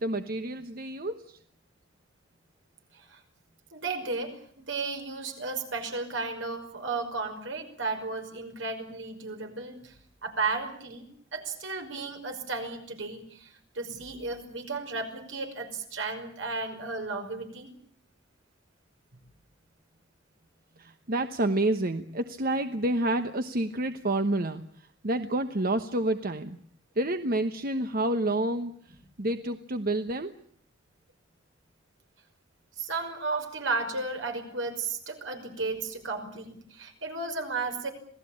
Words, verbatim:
The materials they used? They did. They used a special kind of uh, concrete that was incredibly durable. Apparently, it's still being uh, studied today to see if we can replicate its strength and uh, longevity. That's amazing. It's like they had a secret formula that got lost over time. Did it mention how long they took to build them? Some of the larger adequates took a decades to complete. It was a massive